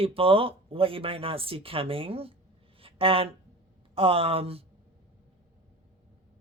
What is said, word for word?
people, what you might not see coming. And um,